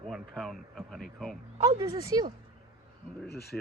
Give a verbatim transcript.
one pound of honeycomb. Oh, there's a seal. Well, there's a seal.